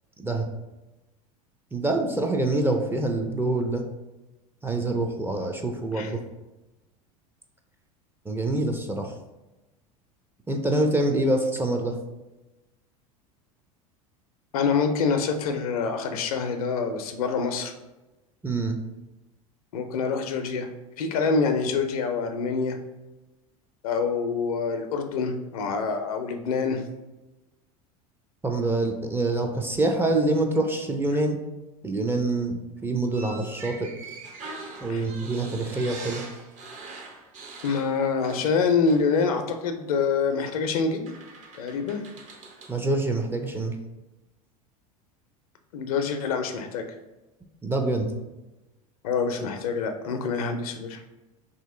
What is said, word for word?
دهب. دهب بصراحة جميلة وفيها البلو هول ده، عايز أروح وأشوفه برضه. جميلة الصراحة. أنت ناوي تعمل إيه بقى في السمر ده؟ انا ممكن اسافر اخر الشهر ده بس بره مصر. مم. ممكن اروح جورجيا، في كلام يعني جورجيا او ارمينيا او الاردن او أو لبنان. طب لو كسياحة ليه ما تروحش اليونان؟ اليونان في مدن على الشاطئ ومدينة تاريخية وكده. ما عشان اليونان اعتقد آه، محتاجة شنجن تقريبا. ما جورجيا محتاج شنجن. جورجيا لا مش محتاجة. ده بجد. اه مش محتاجة، لا ممكن اي حد يسافر.